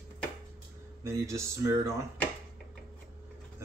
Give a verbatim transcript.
Then you just smear it on.